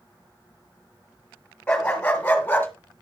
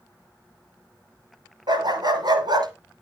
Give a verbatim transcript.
(no speech)